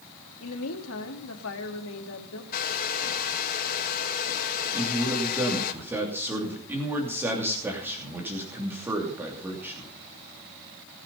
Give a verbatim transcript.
In the meantime, the fire remained unbuilt. And he really does, with that sort of inward satisfaction which is conferred by virtue.